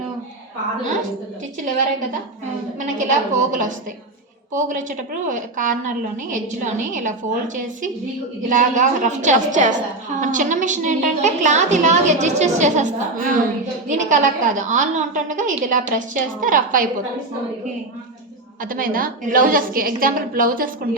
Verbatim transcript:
స్టిచ్లు ఎవరే కదా, మనకి ఇలా పోగులు వస్తాయి. పోగులు వచ్చేటప్పుడు కార్నర్లోని ఎడ్జ్లోని ఇలా ఫోల్డ్ చేసి ఇలాగా రఫ్ చేస్తాం. చిన్న మిషన్ ఏంటంటే క్లాత్ ఇలాగ అడ్జస్ట్ చేసేస్తాం. దీనికి అలా కాదు, ఆన్లో ఉంటుండగా ఇది ఇలా ప్రెస్ చేస్తే రఫ్ అయిపోతుంది. అర్థమైందా? బ్లౌజెస్కి ఎగ్జాంపుల్ బ్లౌజెస్కి